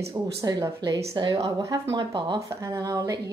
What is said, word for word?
It's also lovely. So I will have my bath and then I'll let you